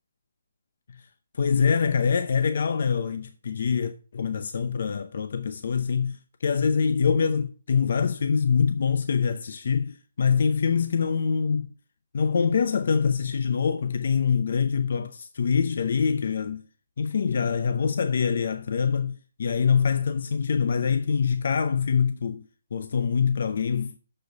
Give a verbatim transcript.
Pois é, né, cara? É, é legal, né? A gente pedir recomendação para para outra pessoa, assim, porque às vezes aí eu mesmo tenho vários filmes muito bons que eu já assisti, mas tem filmes que não não compensa tanto assistir de novo, porque tem um grande plot twist ali, que eu já, enfim, já, já vou saber ali a trama, e aí não faz tanto sentido. Mas aí tu indicar um filme que tu gostou muito para alguém.